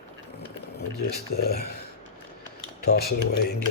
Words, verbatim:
I'll just uh, toss it away and get